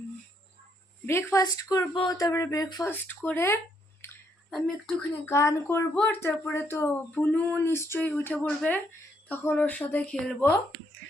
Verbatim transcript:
Breakfast করব, তারপরে breakfast করে আমি একটুখানি গান করব, আর তারপরে তো বুনু নিশ্চয়ই উঠে পড়বে, তখন ওর সাথে খেলবো।